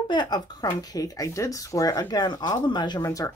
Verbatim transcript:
bit of crumb cake. I did score it. Again, all the measurements are